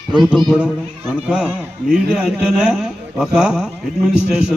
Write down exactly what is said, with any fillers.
ప్రభుత్వం కూడా కనుక మీడియా అంటేనే ఒక అడ్మినిస్ట్రేషన్